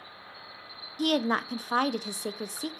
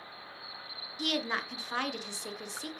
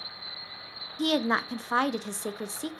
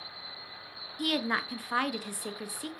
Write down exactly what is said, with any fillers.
He had not confided his sacred secret